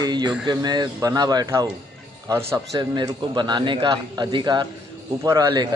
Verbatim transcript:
योग्य मैं बना बैठा हूँ और सबसे मेरे को बनाने का अधिकार ऊपर वाले का